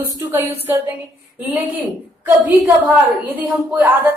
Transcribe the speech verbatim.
Used to का use कर देंगे। लेकिन कभी कभार यदि हम कोई आदत